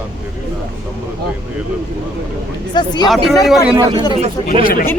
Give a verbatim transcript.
ಅಂತೇಳಿ ನಾನು ನಮ್ರತೆಯಿಂದ ಎಲ್ಲರೂ ಕೂಡ